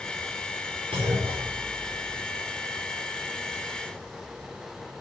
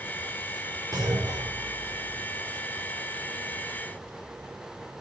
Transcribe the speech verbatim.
(no speech)